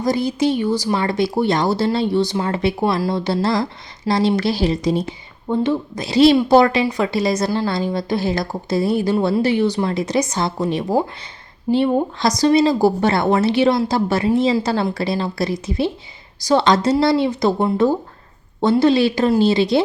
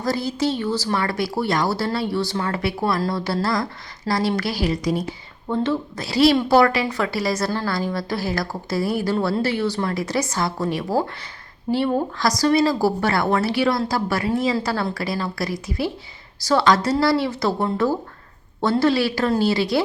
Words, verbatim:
ಯಾವ ರೀತಿ ಯೂಸ್ ಮಾಡಬೇಕು, ಯಾವುದನ್ನು ಯೂಸ್ ಮಾಡಬೇಕು ಅನ್ನೋದನ್ನು ನಾನು ನಿಮಗೆ ಹೇಳ್ತೀನಿ. ಒಂದು ವೆರಿ ಇಂಪಾರ್ಟೆಂಟ್ ಫರ್ಟಿಲೈಸರ್ನ ನಾನಿವತ್ತು ಹೇಳಕ್ಕೆ ಹೋಗ್ತಿದ್ದೀನಿ. ಇದನ್ನು ಒಂದು ಯೂಸ್ ಮಾಡಿದರೆ ಸಾಕು. ನೀವು ನೀವು ಹಸುವಿನ ಗೊಬ್ಬರ, ಒಣಗಿರೋ ಅಂಥ ಬರಣಿ ಅಂತ ನಮ್ಮ ಕಡೆ ನಾವು ಕರಿತೀವಿ. ಸೊ ಅದನ್ನು ನೀವು ತಗೊಂಡು ಒಂದು ಲೀಟ್ರ್ ನೀರಿಗೆ